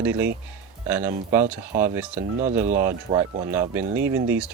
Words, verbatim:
steadily, and I'm about to harvest another large ripe one. Now I've been leaving these to